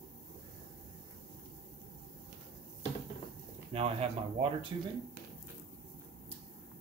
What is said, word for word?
Now I have my water tubing.